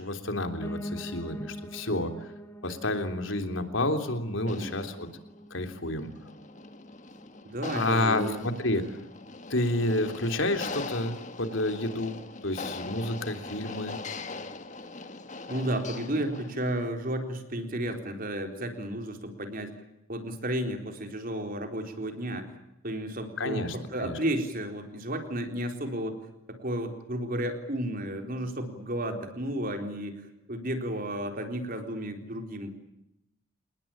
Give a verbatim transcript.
восстанавливаться силами, что все, поставим жизнь на паузу, мы вот сейчас вот кайфуем. Да, А и смотри, ты включаешь что-то под э, еду? То есть музыка, фильмы? ну да, под еду я включаю желательно что-то интересное. Это обязательно нужно, чтобы поднять вот настроение после тяжелого рабочего дня, чтобы Конечно, как-то конечно. отвлечься. Вот. И желательно не особо вот такое вот, грубо говоря, умное. Нужно, чтобы голова отдохнула, а не бегала от одних раздумий к другим.